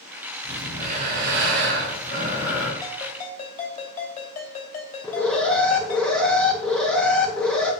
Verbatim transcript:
(no speech)